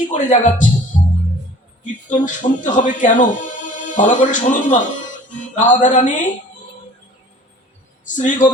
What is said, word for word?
কি করে জাগাচ্ছে? কীর্তন শুনতে হবে কেন? ভালো করে শুনুন না। রাধা রানী শ্রী